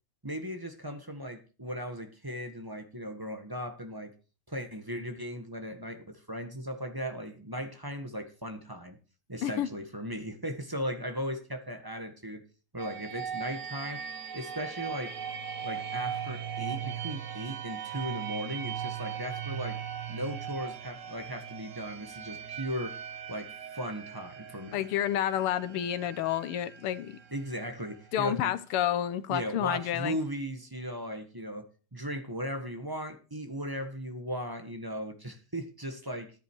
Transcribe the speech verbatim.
Maybe it just comes from like when I was a kid and like, you know, growing up and like playing video games late at night with friends and stuff like that. Like nighttime was like fun time essentially for me. So like I've always kept that attitude where like if it's nighttime, especially like like after eight, between eight and two in the morning, it's just like that's where like no chores have like have to be done. This is just pure like fun time for me. Like you're not allowed to be an adult. You're like exactly don't you know, pass go and collect yeah, two hundred. Like movies, you know, like you know, drink whatever you want, eat whatever you want, you know, just just like